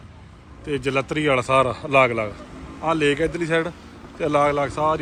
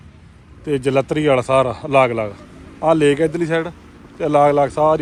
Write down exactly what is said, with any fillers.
ਤੇ ਜਲਤਰੀ ਵਾਲਾ ਸਾਰਾ ਲਾਗ ਲਾਗ ਆ ਲੇਕ ਇਧਰਲੀ ਸਾਈਡ ਤੇ ਲਾਗ ਲਾਗ ਸਾਰੀ